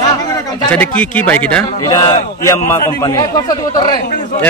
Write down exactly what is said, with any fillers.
Jadi ki ki baik kita? Ida Yamaha company.